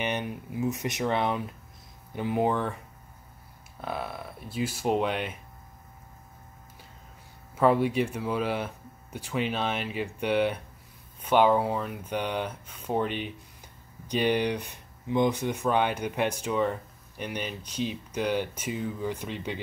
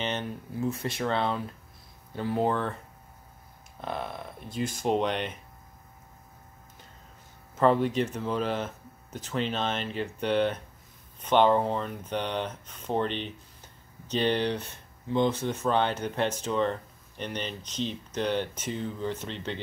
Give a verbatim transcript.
and move fish around in a more uh, useful way. Probably give the Moda the twenty-nine, give the Flowerhorn the forty, give most of the fry to the pet store, and then keep the two or three biggest